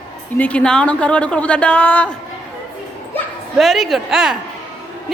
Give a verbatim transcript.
இன்னைக்கு நானும் கருவாடு குழம்பு தாண்டா. Very good. ஆ